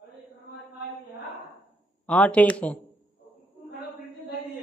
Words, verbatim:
हाँ ठीक है।